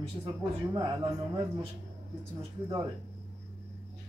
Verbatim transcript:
میشه سر بوجیومه الان اومد مشکل مشکلی داره.